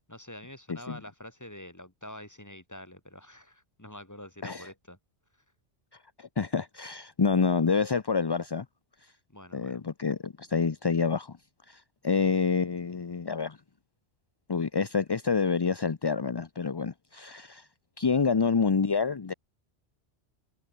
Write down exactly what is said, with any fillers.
No sé, a mí me Sí, sonaba sí. la frase de la octava es inevitable, pero no me acuerdo si era por esto. No, no, debe ser por el Barça, Bueno, eh, bueno. porque está ahí, está ahí abajo. Eh, a ver, uy, esta, esta debería salteármela, pero bueno. ¿Quién ganó el Mundial